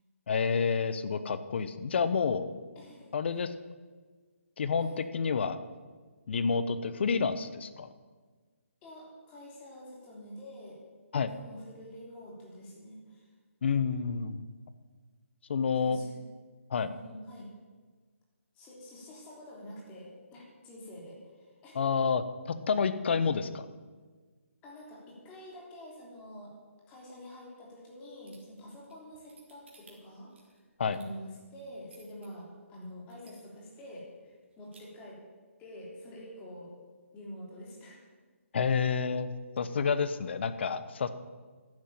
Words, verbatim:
ええ、すごいかっこいいですね。じゃあもう、あれですか。基本的にはリモートってフリーランスですか？いや、会社勤めで、はい。もうフルリモートですね。うーん。その、まだしゅ、はい。あの、はい。し、出社したことがなくて、人生で。ああ、たったの一回もですか？あ、なんか一回だけ、その、会社に入った時に、そのパソコンのセットアップとか、はい。あの、して、それでまあ、あの、挨拶とかして、持って帰って、それ以降、リモートでした。へえ、さすがですね。なんか、さ、